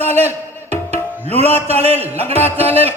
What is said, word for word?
चालेल, लुळा चालेल, लंगडा चालेल,